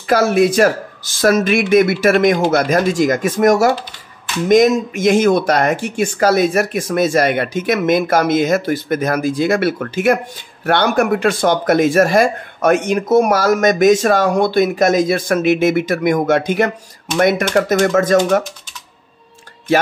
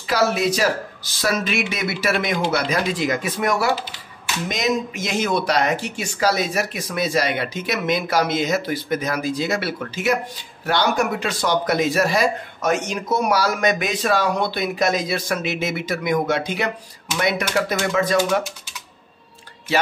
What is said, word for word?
का laser sundry debtor में होगा। ध्यान दीजिएगा, किस में होगा? मेन यही होता है कि किसका लेजर किस में जाएगा। ठीक है, मेन काम ये है, तो इस पे ध्यान दीजिएगा बिल्कुल। ठीक है, राम कंप्यूटर शॉप का लेजर है और इनको माल मैं बेच रहा हूं तो इनका लेजर सन्ड्री डेबिटर में होगा। ठीक है, मैं इंटर करते हुए बढ़ जाऊंगा।